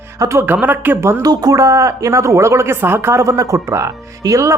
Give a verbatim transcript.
ಅಥವಾ ಗಮನಕ್ಕೆ ಬಂದು ಕೂಡ ಏನಾದರೂ ಒಳಗೊಳಗೆ ಸಹಕಾರವನ್ನು ಕೊಟ್ರ? ಈ ಎಲ್ಲ